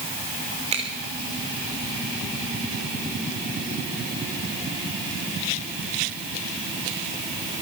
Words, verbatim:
(no speech)